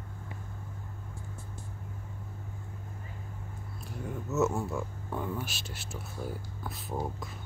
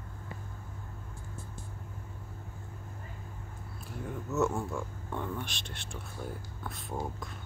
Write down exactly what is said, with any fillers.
I got a bottom, but my musty stuff like a fog.